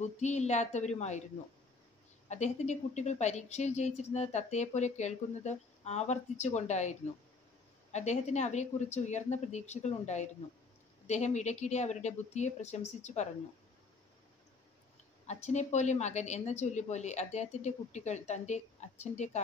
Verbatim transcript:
ബുദ്ധിയില്ലാത്തവരുമായിരുന്നു. അദ്ദേഹത്തിൻ്റെ കുട്ടികൾ പരീക്ഷയിൽ ജയിച്ചിരുന്നത് തത്തയെപ്പോലെ കേൾക്കുന്നത് ആവർത്തിച്ചു കൊണ്ടായിരുന്നു. അദ്ദേഹത്തിന് അവരെക്കുറിച്ച് ഉയർന്ന പ്രതീക്ഷകൾ ഉണ്ടായിരുന്നു. അദ്ദേഹം ഇടയ്ക്കിടെ അവരുടെ ബുദ്ധിയെ പ്രശംസിച്ചു പറഞ്ഞു. അച്ഛനെപ്പോലെ മകൻ എന്ന ചൊല്ലുപോലെ അദ്ദേഹത്തിൻ്റെ കുട്ടികൾ തൻ്റെ അച്ഛൻ്റെ